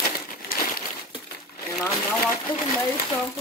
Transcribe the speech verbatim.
And I'm not watching the